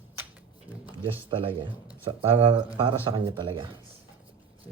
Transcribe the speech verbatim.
Just talaga. Sa, para, para sa kanya talaga.